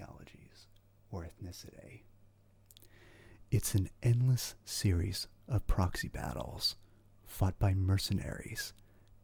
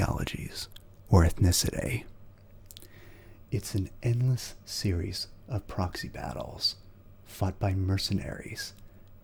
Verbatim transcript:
ideologies, or ethnicity. It's an endless series of proxy battles fought by mercenaries